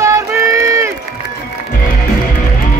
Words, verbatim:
Army!